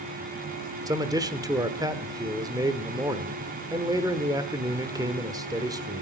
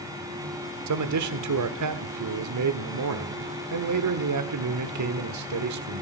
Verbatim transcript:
Some addition to our patent fuel was made in the morning, and later in the afternoon it came in a steady stream.